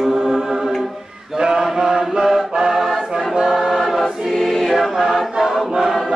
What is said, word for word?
Jangan lepaskan walau siang atau malam.